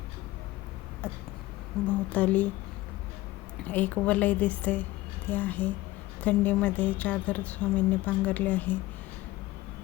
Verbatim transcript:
भोवताली एक वलय दिसते, ते आहे. थंडीमध्ये चादर स्वामींनी पांघरली आहे.